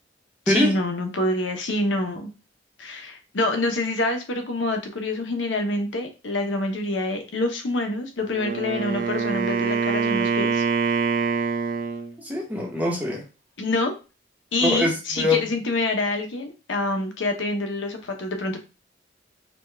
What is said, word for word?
Sí, ¿Sí? no, no podría, sí, no. No, no sé si sabes, pero como dato curioso, generalmente la gran mayoría de los humanos, lo primero que le ven a una persona en vez de la cara son los pies. Sí, no, no lo sabía. ¿No? No, Y es, si quieres intimidar a alguien, am, quédate viéndole los zapatos de pronto.